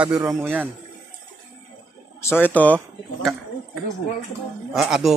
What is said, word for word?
Biro mo yan. So ito, ka, uh, adobo.